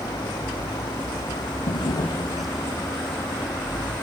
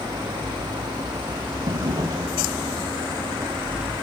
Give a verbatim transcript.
(no speech)